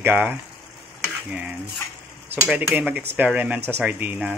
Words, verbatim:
Ga. Yan. So, pwede kayong mag-experiment sa sardinas.